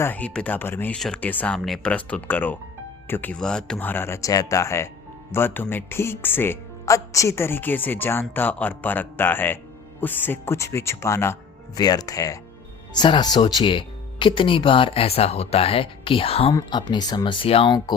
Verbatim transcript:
ही पिता परमेश्वर के सामने प्रस्तुत करो, क्योंकि वह तुम्हारा रचयिता है। वह तुम्हें ठीक से अच्छी तरीके से जानता और परखता है। उससे कुछ भी छुपाना व्यर्थ है। जरा सोचिए, कितनी बार ऐसा होता है कि हम अपनी समस्याओं को